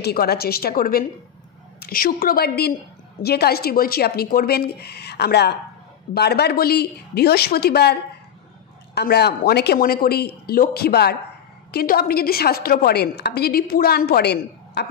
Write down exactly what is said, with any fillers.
এটি করার চেষ্টা করবেন। শুক্রবার দিন যে কাজটি বলছি আপনি করবেন। আমরা বারবার বলি বৃহস্পতিবার আমরা অনেকে মনে করি লক্ষ্মীবার, কিন্তু আপনি যদি শাস্ত্র পড়েন, আপনি যদি পুরাণ পড়েন,